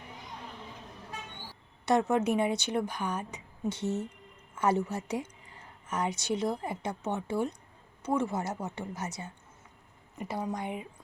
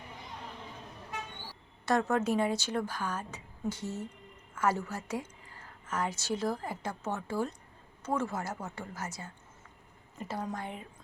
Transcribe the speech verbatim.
তারপর ডিনারে ছিল ভাত, ঘি, আলু ভাতে, আর ছিল একটা পটল, পুর ভরা পটল ভাজা। এটা আমার মায়ের